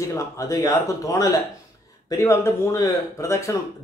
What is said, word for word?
அது யாருக்கும் தோணலை. பெரியவா வந்து மூணு பிரதட்சணம்